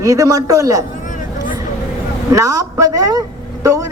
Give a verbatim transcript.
இது மட்டும் இல்ல, நாற்பது தொகுதி